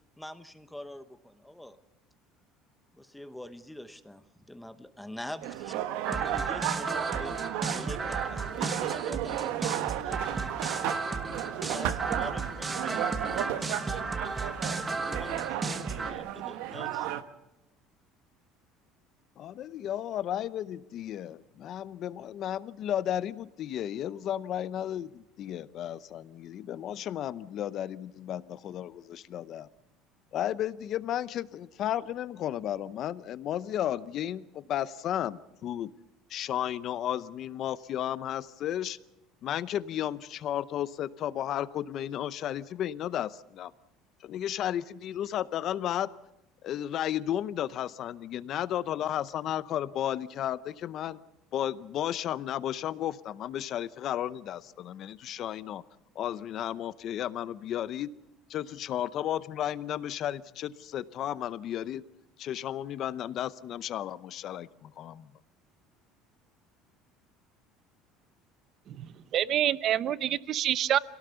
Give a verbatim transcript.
مموش این کارا رو بکنه. آقا واسه یه واریزی داشتم به مبلغ نه بود آره دیگه آقا رای بدید دیگه. محمود لادری بود دیگه، یه روزم رای ندادید دیگه. اصلا دیگه به ما چه محمود لادری بود بنده خدا رو گذاشت لادر. رای بدید دیگه. من که فرقی نمیکنه برام. من مازیار دیگه این بستم تو شاین و آزمین مافیا هم هستش، من که بیام تو چهار تا و سه تا با هر کدوم اینا شریفی به اینا دست میدم. چون دیگه شریفی دیروز حداقل بعد رأی دو میداد حسن دیگه، نداد. حالا حسن هر کار بالی کرده که من با باشم نباشم گفتم من به شریفی قرار نی دست بدم. یعنی تو شاین و آزمین هر مافیایی هم منو بیارید، چه تو چهار تا باهاتون رأی میدم به شریفی، چه تو سه تا هم منو بیارید چشامو میبندم دست میدم شبم مشترک میکنم. ببین امروز دیگه تو شش تا